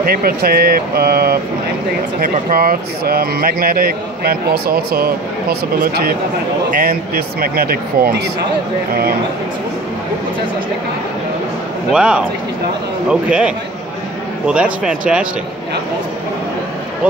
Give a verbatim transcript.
Paper tape, uh, paper cards, um, magnetic, that was also a possibility, and these magnetic forms. Um, wow. Okay. Well, that's fantastic. Well,